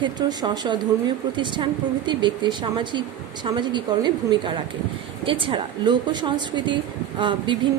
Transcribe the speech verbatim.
ক্ষেত্র স্ব ধর্মীয় প্রতিষ্ঠান প্রভৃতি ব্যক্তির সামাজিক সামাজিকীকরণে ভূমিকা রাখে। এছাড়া লোক সংস্কৃতি বিভিন্ন